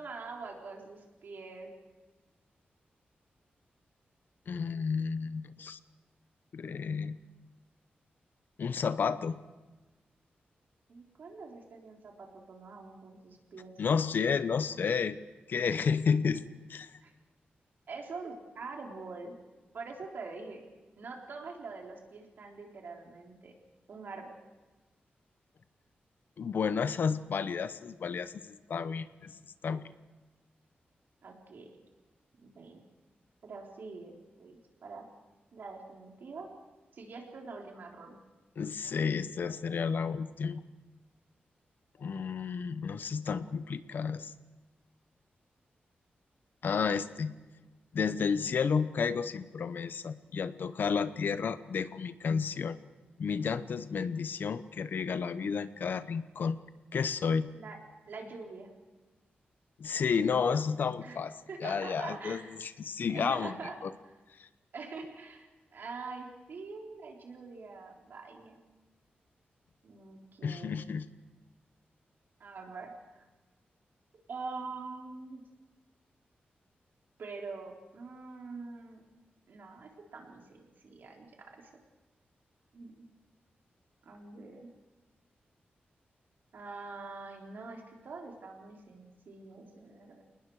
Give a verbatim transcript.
agua con sus pies. Mm, no sé. ¿Un zapato? ¿Cuándo has visto que un zapato toma agua con sus pies? No sé, no sé. ¿Qué es? Es un árbol. Por eso te dije, no tomes lo de los pies tan literalmente. Un árbol. Bueno, esas válidas, esas válidas, eso está bien, eso está bien. Ok. Bueno. Prosigue, Luis, para la definitiva. Si ya esta es la última ronda. Sí, esta sería la última. Mm, no sé, tan complicadas. Ah, este. Desde el cielo caigo sin promesa, y al tocar la tierra dejo mi canción. Mi llanto es bendición que riega la vida en cada rincón. ¿Qué soy? La, la lluvia. Sí, no, eso está muy fácil. Ya, ya. Entonces, sigamos mejor. Ay, sí, la lluvia. Vaya. Ok. A ver. Um, pero, mm, no, eso está muy sencilla ya. Eso. Mm, A ver. Ay, no, es que todos están muy sencillos, ¿verdad?